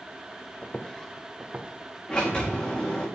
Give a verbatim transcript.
(no speech)